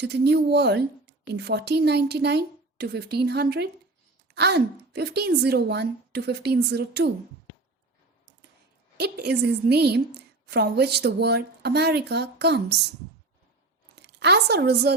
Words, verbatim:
to the New World in fourteen ninety-nine to fifteen hundred and fifteen oh one to fifteen oh two. It is his name from which the word America comes. As a result